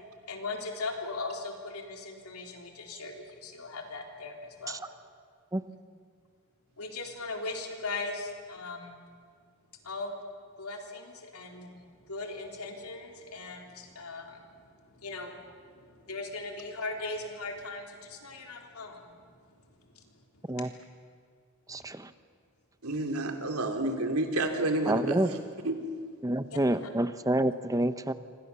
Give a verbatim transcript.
And once it's up, we'll also put in this information we just shared with you, so you'll have that there as well. We just want to wish you guys um, all blessings and good intentions, and um, you know, there's going to be hard days and hard times, and just know you're not alone. Yeah, it's true. You're not alone. You can reach out to anyone else. Mm-hmm. That's right. You can reach out.